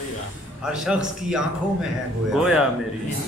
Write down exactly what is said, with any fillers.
हर शख्स की आंखों में है गोया, गोया मेरी।